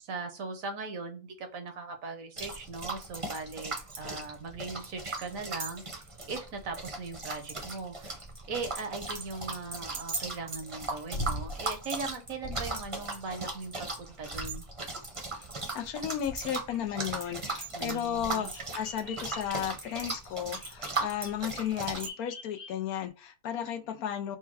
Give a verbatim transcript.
Sa so sa ngayon hindi ka pa nakakapag-research 'no, so bale, ah, magre-research ka na lang if natapos na yung project mo. Eh, ah, I mean yung, ah, ah, kailangan mong gawin 'no. Eh, kailangan kailan ba yung ano, balak mo yung pagpunta dun? Actually, next year pa naman yun. Pero, Hmm, ah, sabi ko sa friends ko, ah, mga January, first week, ganyan. Para kahit papaano